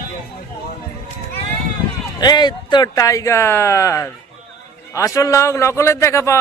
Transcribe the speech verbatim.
এই তো টাইগার, আসল নকলের দেখা পাওয়া